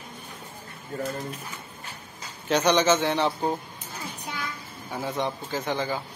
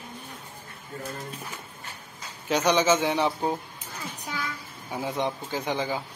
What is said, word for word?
कैसा लगा ज़ैन आपको? अच्छा। अनस आपको कैसा लगा?